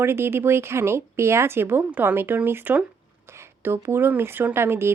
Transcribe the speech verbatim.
পরে দিয়ে দিব এখানে পেঁয়াজ এবং টমেটোর মিশ্রণ। তো পুরো মিশ্রণটা আমি দিয়ে